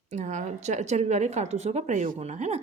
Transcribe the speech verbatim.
अ, च चर्बी वाले कारतूसों का प्रयोग होना, है ना?